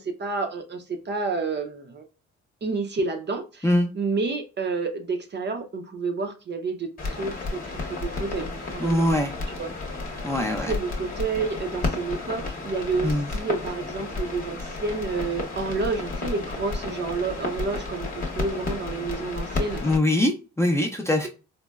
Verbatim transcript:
s'est pas on on s'est pas, hem, initiés là-dedans, Mmh. mais heu, d'extérieur, on pouvait voir qu'il y avait de très, très, très peu de fauteuils dedans, Ouais. tu vois? Ouais, Très ouais. peu de fauteuils, heu, d'ancienne époque. Il y avait Mmh. aussi, heu, par exemple, des anciennes, heu, horloges, tu sais, les grosses genre horlo horloges comme on peut trouver vraiment dans les maisons anciennes. Oui, oui, oui, tout à fait.